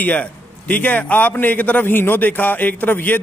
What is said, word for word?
है, ठीक है। आपने एक तरफ हीनो देखा, एक तरफ ये